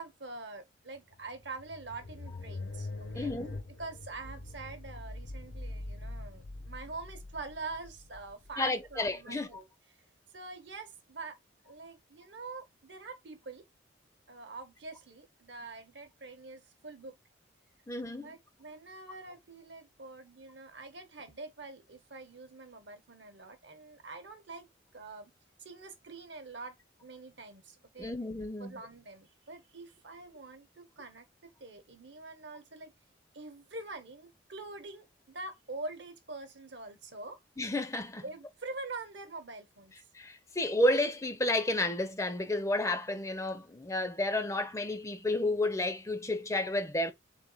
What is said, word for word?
have uh, like I travel a lot in trains. Okay, Mm-hmm. because I have said uh, recently, you know, my home is twelve hours uh, far Correct, from correct. my home. So yes, but like you know, there are people. Uh, obviously, the entire train is full booked. Mm-hmm. But whenever I feel like bored, you know, I get headache while if I use my mobile phone a lot, and I don't like uh, seeing the screen a lot many times. Okay, for Mm-hmm. long time. But if I want to connect with a- anyone, also like everyone, including the old age persons, also everyone on their mobile phones. See, old age people I can understand because what happens, you know, uh, there are not many people who would like to chit chat with them.